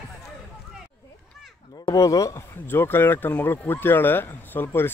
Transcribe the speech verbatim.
ನೋಡ್ಬೋದು ಜೋಕಾಲಿ ಆಡಕ್ಕೆ ನನ್ನ ಮಗಳು ಕೂತಿಯಾಳೆ ಸ್ವಲ್ಪ